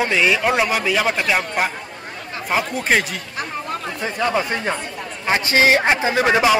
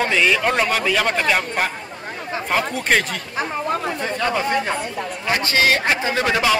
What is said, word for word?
Me olonga me yabata te amfa fa ku keji se se aba fenya achi atane be de ba